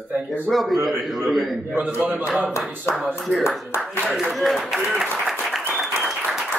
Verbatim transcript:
Thank you. It will be. It will be. It will be. From the bottom of my heart, thank you so much. Cheers. Cheers. Cheers. Cheers.